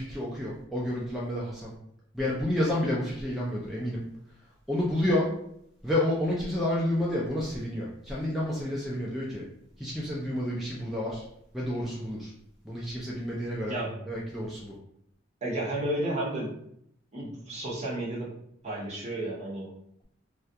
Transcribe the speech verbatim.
fikri okuyor. O görüntülenmede Hasan. Yani bunu yazan bile bu fikre inanmıyordur eminim. Onu buluyor ve o, onu kimse daha önce duymadı ya, buna seviniyor. Kendi inanmasa bile seviniyor. Diyor ki hiç kimsenin duymadığı bir şey burada var ve doğrusu budur. Bunu hiç kimse bilmediğine göre ya, demek ki doğrusu bu. Ya hem öyle hem de sosyal medyada paylaşıyor ya hani